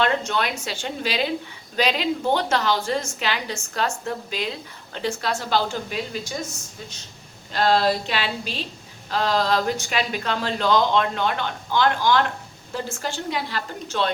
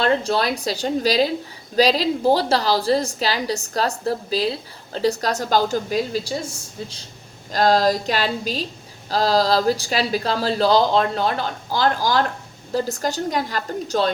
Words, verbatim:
or a joint session wherein wherein both the houses can discuss the bill, uh, discuss about a bill which is which uh, can be uh, which can become a law or not, or, or or the discussion can happen jointly.